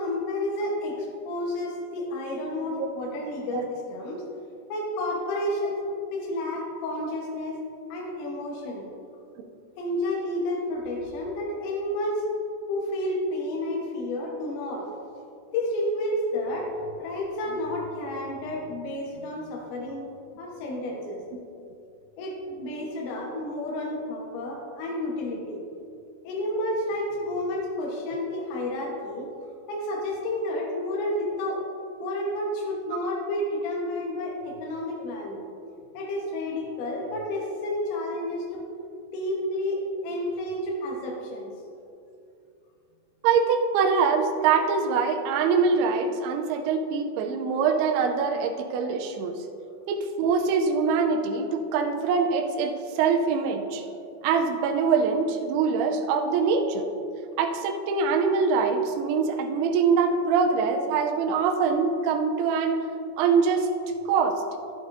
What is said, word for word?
Comparison exposes the irony of modern legal systems like corporations which lack consciousness and emotion enjoy legal protection that animals who feel pain and fear do not. This reveals that rights are not granted based on suffering or sentences. It based on more on power and utility. Animal rights movements question the hierarchy, like suggesting that moral without moral worth should not be determined by economic value. It is radical but necessary challenges to deeply entrenched assumptions. I think perhaps that is why animal rights unsettle people more than other ethical issues. It forces humanity to confront its, its self image as benevolent rulers of the nature. Accepting animal rights means admitting that progress has been often come to an unjust cost.